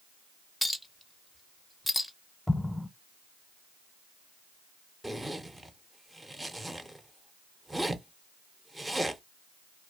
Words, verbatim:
(no speech)